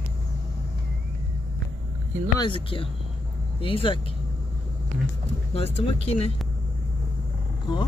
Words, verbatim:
E nós aqui, ó. Hein, Isaac? Hum. Nós estamos aqui, né? Ó.